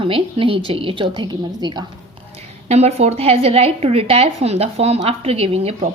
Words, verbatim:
हमें नहीं चाहिए, चौथे की मर्जी का। Number fourth, has a right to retire from the firm after giving a proper